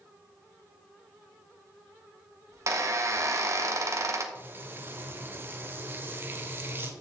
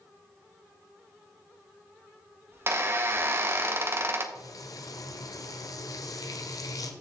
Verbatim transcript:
(no speech)